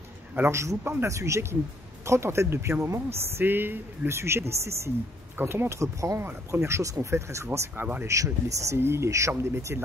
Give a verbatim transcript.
Alors je vous parle d'un sujet qui me trotte en tête depuis un moment, c'est le sujet des C C I. Quand on entreprend, la première chose qu'on fait très souvent, c'est avoir les, les C C I, les chambres des métiers de